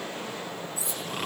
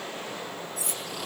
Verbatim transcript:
(no speech)